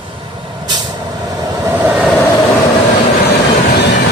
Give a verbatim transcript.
(no speech)